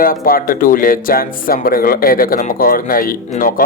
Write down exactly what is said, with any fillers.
Part ടൂവിലെ chance നമ്പറുകൾ ഏതൊക്കെ നമുക്ക് ഓരോന്നായി നോക്കാം.